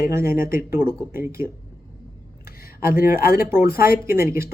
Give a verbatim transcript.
കാര്യങ്ങൾ ഞാൻ അതിനകത്ത് ഇട്ട് കൊടുക്കും. എനിക്ക് അതിന് അതിനെ പ്രോത്സാഹിപ്പിക്കുന്ന എനിക്കിഷ്ടം.